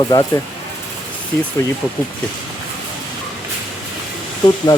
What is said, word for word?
Подати всі свої покупки. Тут на